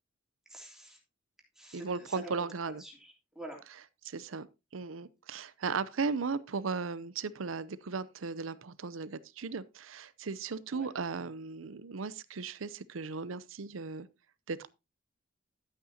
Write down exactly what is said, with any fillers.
Ils vont le C'est ça prendre pour leur l'orienterait grade. là-dessus. Voilà. C'est ça. Mmh mh. A après moi pour, hem, tu sais, pour la découverte, heu, de l'importance de la gratitude, c'est surtout, Ouais. hem, moi ce que je fais, c'est que je remercie, heu, d'être.